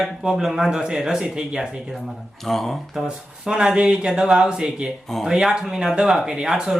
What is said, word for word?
problem વાંધો છે, રસી થઈ ગયા છે કે તમારા, તો સોના જેવી કે દવા આવશે કે, તો એ આઠ મહિના દવા કરી આઠસો